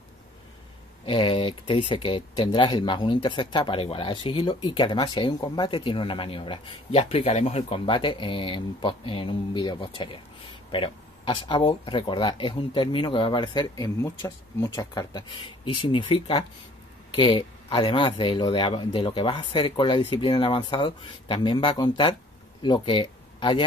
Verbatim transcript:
Eh, te dice que tendrás el más uno interceptar para igualar el sigilo y que además si hay un combate tiene una maniobra. Ya explicaremos el combate en, en un vídeo posterior. Pero As Above, recordad, es un término que va a aparecer en muchas, muchas cartas. Y significa que además de lo, de, de lo que vas a hacer con la disciplina en avanzado, también va a contar lo que haya